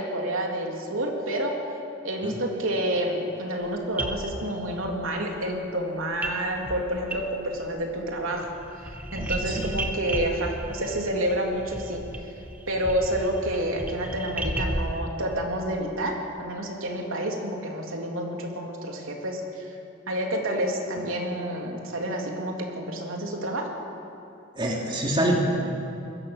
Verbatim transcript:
Corea del Sur, pero he visto Ujú. que en algunos programas es como muy normal el tomar alcohol, por ejemplo, con personas de tu trabajo. Entonces, como Sí. que, ajá, o sea, se celebra mucho así, pero es algo que aquí en Latinoamérica no tratamos de evitar, al menos aquí en mi país, como que nos salimos mucho con nuestros jefes. Allá, ¿qué tal es? ¿También salen así como que con personas de su trabajo? Eh, sí salen.